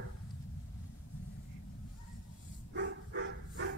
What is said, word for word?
(no speech)